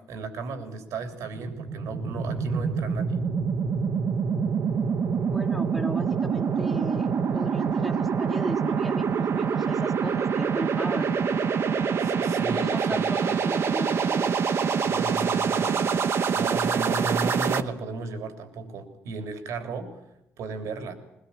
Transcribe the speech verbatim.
en la cama donde está está bien, porque no, no, aquí no entra nadie. Bueno, pero básicamente podrían tirar las paredes, ¿no? Ya vimos, vimos esas cosas que trepaban. No la podemos llevar tampoco. Y en el carro pueden verla.